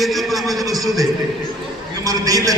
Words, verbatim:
Ito pa naman yung magsulit. Yung mga data